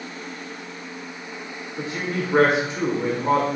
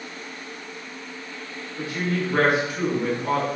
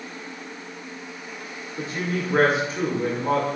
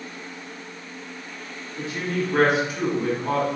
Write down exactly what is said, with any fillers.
But you need rest too, and hot